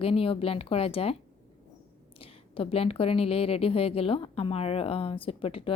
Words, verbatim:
নিয়েও ব্লেন্ড করা যায়। তো ব্লেন্ড করে নিলেই রেডি হয়ে গেল আমার সুইট পটেটো